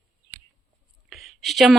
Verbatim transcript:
Ще